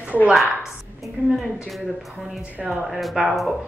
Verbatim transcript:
flat. I think I'm gonna do the ponytail at about